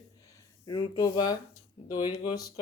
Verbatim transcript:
root over দৈর্ঘ্য square